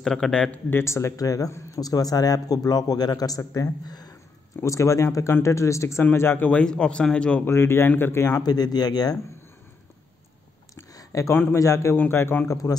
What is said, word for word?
तरह का date date select रहेगा। उसके बाद सारे ऐप को ब्लॉक वगैरह कर सकते हैं। उसके बाद यहाँ पे कंटेंट रिस्ट्रिक्शन में जाके वही ऑप्शन है जो रिडिजाइन करके यहाँ पे दे दिया गया है। अकाउंट में जाके उनका अकाउंट का पूरा